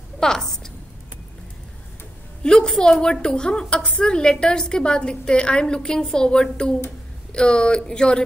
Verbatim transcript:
Past. Look forward to, हम अक्सर letters के बाद लिखते हैं I am looking forward to your